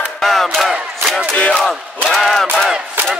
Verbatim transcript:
Bam bam, Cynthia, bam bam.